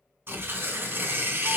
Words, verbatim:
(no speech)